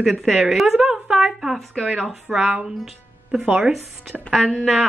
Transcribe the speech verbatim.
a good theory. There was about five paths going off round the forest, and uh,